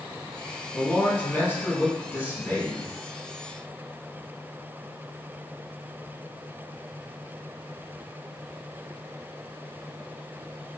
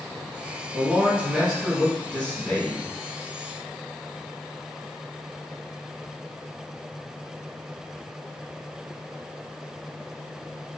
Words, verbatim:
The Lord's master looked dismayed.